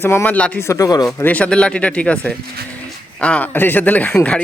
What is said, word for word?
মোহাম্মদ লাঠি ছোট করো, রেশাদের লাঠিটা ঠিক আছে। রেশাদের গাড়ি